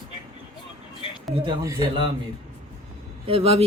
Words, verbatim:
তুমি তো এখন জেলা আমির। এ ভাবি